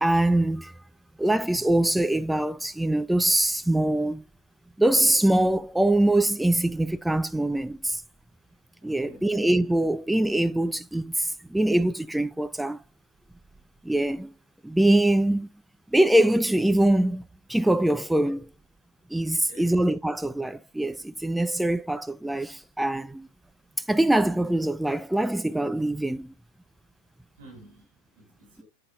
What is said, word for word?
And life is also about, you know, those small, those small, almost insignificant moments. Yeah, being able, being able to eat, being able to drink water. Yeah, being, being able to even pick up your phone is is all a part of life. Yes, it's a necessary part of life, and I think that's the purpose of life. Life is about living.